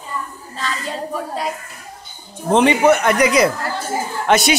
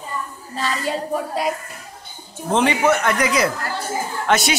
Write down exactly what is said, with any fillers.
नारियल फोड़ता है मम्मी देखिए आशीष